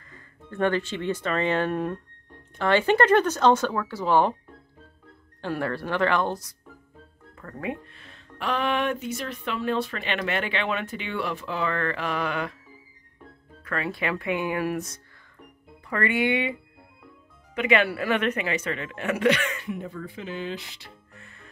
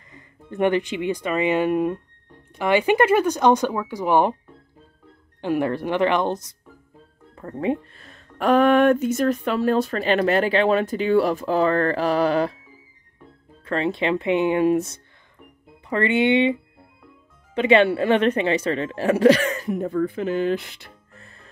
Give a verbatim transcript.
There's another Chibi Historian. Uh, I think I drew this else at work as well. And there's another else. Pardon me. Uh, these are thumbnails for an animatic I wanted to do of our, uh, current campaign's party. But again, another thing I started and never finished.